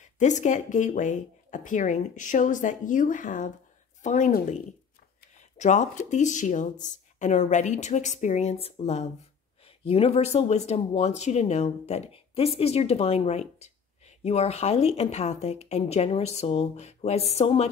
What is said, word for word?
This get gateway appearing shows that you have finally dropped these shields and are ready to experience love. Universal wisdom wants you to know that this is your divine right. You are a highly empathic and generous soul who has so much